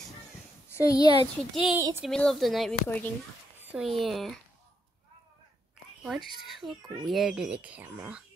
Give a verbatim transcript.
So yeah, today it's the middle of the night recording. So yeah. Why does this look weird in the camera?